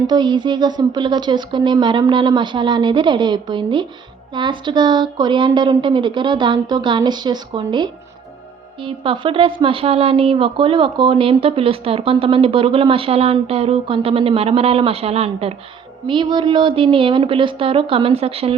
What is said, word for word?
ఎంతో ఈజీగా సింపుల్గా చేసుకునే మరంనాల మసాలా అనేది రెడీ అయిపోయింది. లాస్ట్గా కొరియాండర్ ఉంటే మీ దగ్గర దాంతో గార్నిష్ చేసుకోండి. ఈ పఫ్డ్ రైస్ మసాలాని ఒక్కోళ్ళు ఒక్కో నేమ్తో పిలుస్తారు. కొంతమంది బొరుగుల మసాలా అంటారు, కొంతమంది మరమరాల మసాలా అంటారు. మీ ఊర్లో దీన్ని ఏమని పిలుస్తారో కామెంట్ సెక్షన్లో